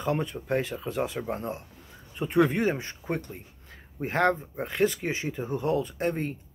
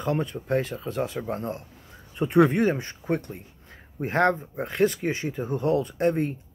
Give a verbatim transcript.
Chametz b'Pesach Chazasar Bano. So to review them quickly, we have Chizkiah Shita who holds every